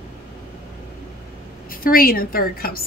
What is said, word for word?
three and a third cups